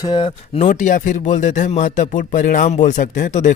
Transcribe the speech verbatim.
Note या फिर बोल देते हैं महत्वपूर्ण परिणाम बोल सकते हैं। तो देखो